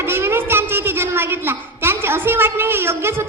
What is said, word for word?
देवीनेच त्यांच्या इथे जन्म घेतला. त्यांचे असे वाटणे हे योग्यच होते.